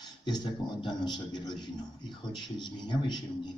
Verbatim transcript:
jest taką oddaną sobie rodziną. I choć zmieniały się w niej